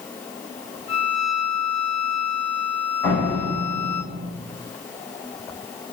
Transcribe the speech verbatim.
(no speech)